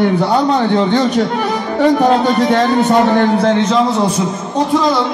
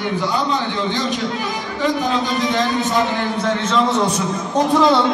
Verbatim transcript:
Armağan ediyor. Diyor ki ön taraftaki değerli misafirlerimizden ricamız olsun. Oturalım.